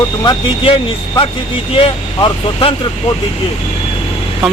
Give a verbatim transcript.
Court मत दीजिए, निष्पक्ष दीजिए और स्वतंत्र को दीजिए।